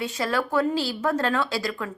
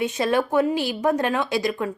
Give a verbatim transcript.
విషయంలో కొన్ని ఇబ్బందులను ఎదుర్కొంటారు.